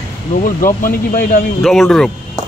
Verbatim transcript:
Double drop মানে কি ভাই? এটা আমি ডবল ড্রপ